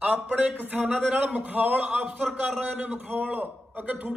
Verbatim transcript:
ਆਪਣੇ ਕਿਸਾਨਾਂ ਦੇ ਨਾਲ ਮਖੌਲ ਅਫਸਰ ਕਰ ਰਹੇ ਨੇ, ਮਖੌਲ। ਅੱਗੇ